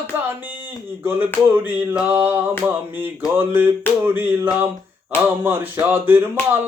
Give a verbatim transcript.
পানি গলে পড়িলাম, আমি গলে পড়িলাম, আমার সাদের মালা